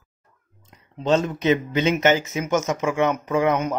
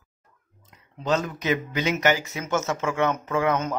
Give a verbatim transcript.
bulb के billing का एक सिंपल सा प्रोग्राम प्रोग्राम हम